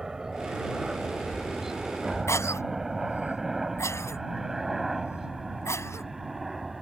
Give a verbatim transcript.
(no speech)